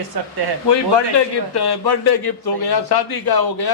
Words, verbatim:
सकते हैं। कोई बर्थडे गिफ्ट है, बर्थडे गिफ्ट हो गया, शादी का हो गया,